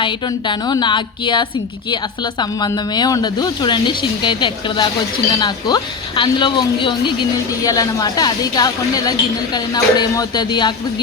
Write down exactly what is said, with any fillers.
Night ఉంటాను. నాకి ఆ సింక్కి అసలు సంబంధమే ఉండదు. చూడండి సింక్ అయితే ఎక్కడ దాకా వచ్చిందో నాకు. అందులో వంగి వంగి గిన్నెలు తీయాలన్నమాట. అది కాకుండా ఇలా గిన్నెలు కడిగినప్పుడు ఏమవుతుంది, అక్కడ